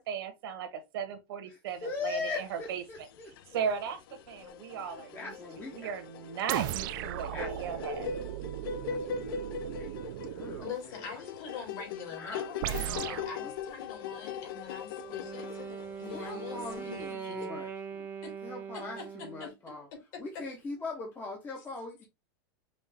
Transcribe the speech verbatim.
fan sound like a seven forty-seven landed in her basement. Sarah, that's the fan we all are. That's what we, we are not used to what Danielle has. Listen, I just put it on regular. When I was regular, I just turn it on and then I switch it to normal speed. Tell Paul that's too much, Paul. We can't keep up with Paul. Tell Paul we